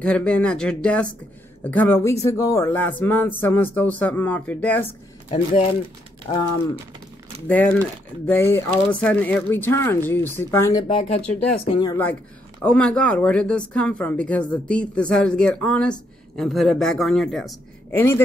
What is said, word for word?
It could have been at your desk a couple of weeks ago or last month. Someone stole something off your desk, and then um, then they all of a sudden it returns. You find it back at your desk, and you're like, oh my God, where did this come from? Because the thief decided to get honest and put it back on your desk. Anything